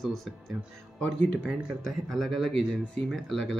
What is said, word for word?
सोच सकते हो। और ये डिपेंड करता है अलग अलग एजेंसी में अलग अलग